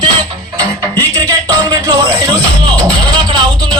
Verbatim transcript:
ఈ cricket tournament లో అక్కడ అవుతుంది.